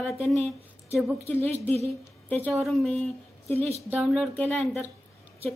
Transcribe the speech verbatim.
मला त्यांनी चेकबुकची लिस्ट दिली, त्याच्यावरून मी ती लिस्ट डाउनलोड केल्यानंतर